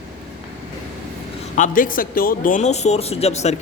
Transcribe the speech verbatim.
आप देख सकते हो दोनों सोर्स जब सर्किट